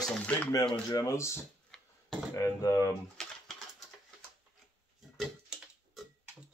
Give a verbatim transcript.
some big Mama Gemmas, and um,